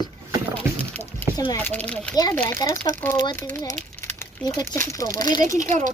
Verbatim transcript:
Це моя подруга Кіра. Давайте розпаковувати вже. Мені хочеться попробувати. Буде тільки рот